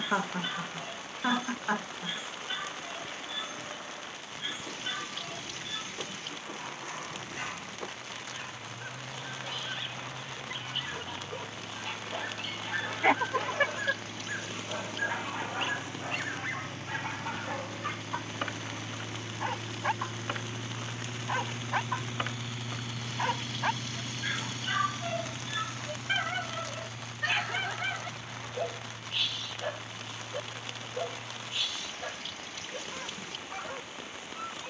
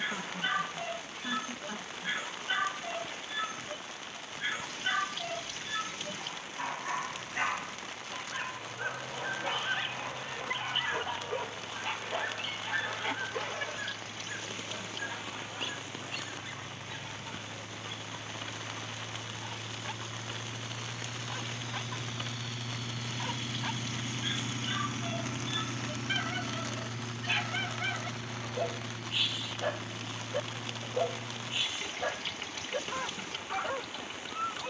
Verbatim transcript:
(no speech)